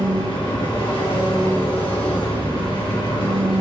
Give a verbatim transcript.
(no speech)